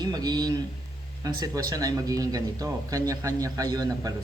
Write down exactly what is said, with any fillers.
magiging ang sitwasyon ay magiging ganito. Kanya-kanya kayo na palusot.